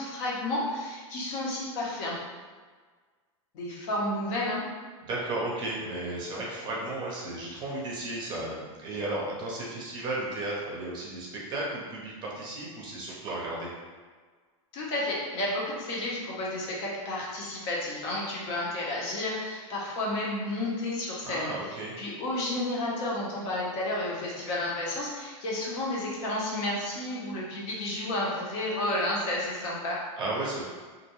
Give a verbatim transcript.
fragments qui sont aussi parfaits, hein, des formes nouvelles, hein. D'accord, OK, mais c'est vrai que Fragment, ouais, c'est j'ai trop envie d'essayer ça, hem et alors dans ces festivals ou théâtres, il y a aussi des spectacles où le public participe ou c'est surtout à regarder? Tout à fait. Il y a beaucoup de C G qui proposent des spectacles participatifs, hein, où tu peux interagir, parfois même monter sur scène. Ah OK. Puis au générateur dont on parlait tout à l'heure et au festival Impatience, il y a souvent des expériences immersives où le public joue un vrai rôle, hein, c'est assez sympa. Ah ouais, c'est